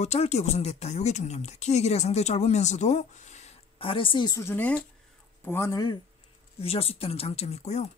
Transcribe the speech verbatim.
짧게 구성됐다. 이게 중요합니다. 기획일에 상당히 짧으면서도 알에스에이 수준의 보안을 유지할 수 있다는 장점이 있고요.